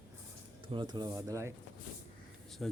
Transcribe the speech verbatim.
થોડા થોડા વાદળાય